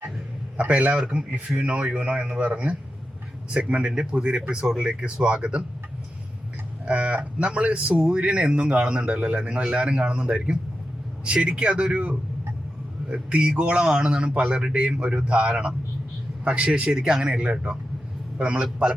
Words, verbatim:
അപ്പോൾ എല്ലാവർക്കും if you know you know എന്ന് പറഞ്ഞ് സെഗ്മെൻറ്റിൻ്റെ പുതിയൊരു എപ്പിസോഡിലേക്ക് സ്വാഗതം. നമ്മൾ സൂര്യൻ എന്നും കാണുന്നുണ്ടല്ലോ അല്ലേ? നിങ്ങളെല്ലാവരും കാണുന്നുണ്ടായിരിക്കും. ശരിക്കും അതൊരു തീഗോളമാണെന്നാണ് പലരുടെയും ഒരു ധാരണ. പക്ഷേ ശരിക്കും അങ്ങനെയല്ല കേട്ടോ. ഇപ്പോൾ നമ്മൾ പല